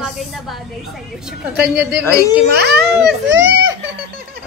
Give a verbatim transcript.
Bagay na bagay sa'yo. Ang kanya din, Mickey Mouse!